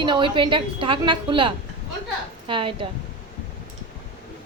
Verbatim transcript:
না ওই পেনটা ঢাকনা খোলা। হ্যাঁ এটা